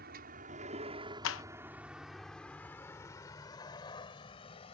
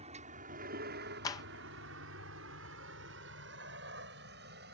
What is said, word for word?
(no speech)